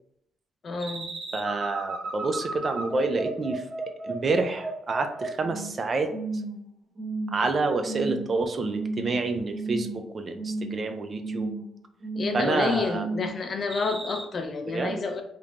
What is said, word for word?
آه. فبابُص كده على الموبايل لقيتني ف امبارح قعدت خمس ساعات على وسائل التواصل الاجتماعي من الفيسبوك والإنستجرام واليوتيوب، إيه ده فأنا قليل! ده إحنا أنا باقعد أكتر، يعني أنا بجد؟ عايزة أقول